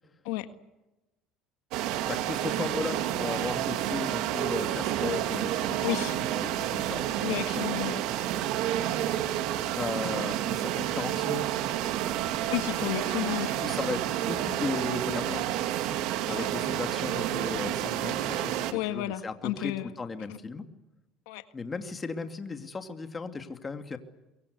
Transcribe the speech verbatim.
Ouais. Bah, Christopher Nolan, pour avoir ses films un peu euh, personnels. Oui. Ouais, clairement. Euh, comment ça s'appelle Tarantino. Oui, qui tourne bien. Tout ça va être plus de bonheur. Avec les scènes d'action toutes les cinq minutes. Ouais, Mais c'est à voilà, peu un près tout le peu temps les mêmes films. Ouais. Mais même si c'est les mêmes films, les histoires sont différentes et je trouve quand même que